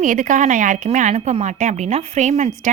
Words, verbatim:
எதுக்காக நான் யாருக்குமே அனுப்ப மாட்டேன் அப்படின்னா ஃப்ரேம் அண்ட் ஸ்டாண்ட்